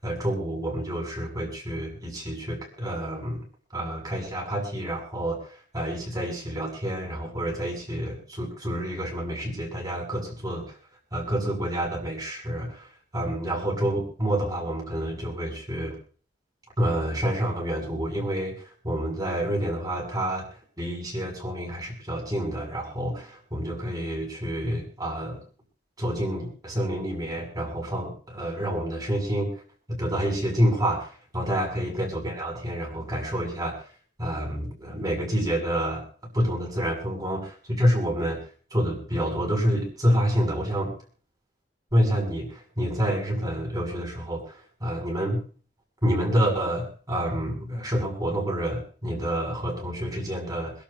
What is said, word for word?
呃，周五我们就是会去一起去呃呃开一下 party，然后呃一起在一起聊天，然后或者在一起组组织一个什么美食节，大家各自做呃各自国家的美食。嗯，然后周末的话，我们可能就会去呃山上和远足，因为我们在瑞典的话，它离一些丛林还是比较近的，然后我们就可以去啊、呃走进森林里面，然后放呃让我们的身心得到一些净化，然后大家可以边走边聊天，然后感受一下嗯、呃每个季节的不同的自然风光，所以这是我们做的比较多，都是自发性的。我想问一下你，你在日本留学的时候，呃，你们你们的呃嗯社团活动或者你的和同学之间的